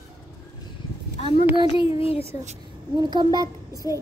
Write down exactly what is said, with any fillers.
I'm not gonna take a video, so I'm gonna come back this way.